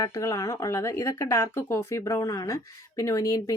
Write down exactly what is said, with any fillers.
ചാർട്ടുകളാണ് ഉള്ളത്. ഇതൊക്കെ dark coffee brown ആണ്. പിന്നെ ഒനിയൻ